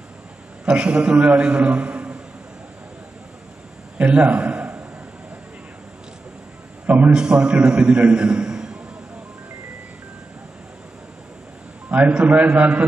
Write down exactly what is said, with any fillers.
കർഷക തൊഴിലാളികളും എല്ലാം കമ്മ്യൂണിസ്റ്റ് പാർട്ടിയുടെ പിന്നിലണിഞ്ഞിരുന്നു. ആയിരത്തി തൊള്ളായിരത്തി നാൽപ്പത്തി